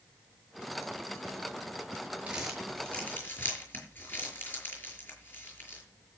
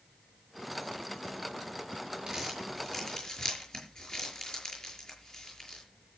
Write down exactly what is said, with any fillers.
(no speech)